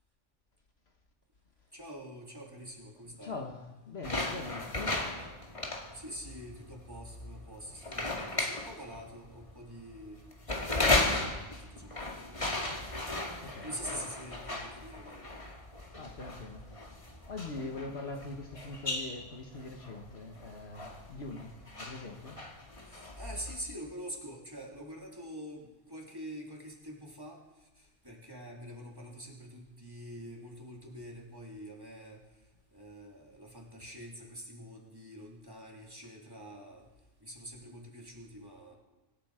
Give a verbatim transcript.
Ciao, ciao carissimo, come stai? Ciao, bene, bene. Sì, sì, tutto a posto, tutto a posto. Sono un po' malato, ho un po' di... Non so se si sente anche. Ah, sì, sì. Oggi volevo parlarti di questo film che ho visto di recente, eh, Dune, ad esempio. Eh sì, sì, lo conosco, cioè l'ho guardato qualche, qualche tempo fa perché me ne avevano parlato sempre tutti molto molto bene, poi a me eh, la fantascienza, questi mondi lontani, eccetera, mi sono sempre molto piaciuti, ma